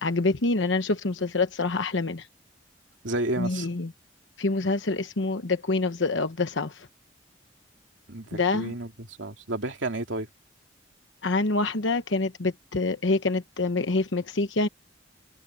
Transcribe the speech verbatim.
عجبتني لان انا شفت مسلسلات صراحة احلى منها. زي ايه مثلا؟ في في مسلسل اسمه The Queen of the of the South. The ده Queen of the South ده بيحكي عن ايه طيب؟ عن واحدة كانت بت هي كانت هي في مكسيك يعني،